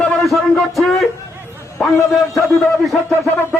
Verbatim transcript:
স্মরণ করছি বাংলাদেশ জাতীয়তাবাদী স্বেচ্ছাসেবক